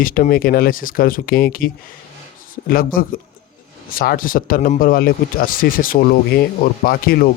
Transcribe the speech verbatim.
list में एक analysis कर चुके हैं कि लगभग साठ से सत्तर नंबर वाले कुछ अस्सी से सौ लोग हैं और बाकी लोग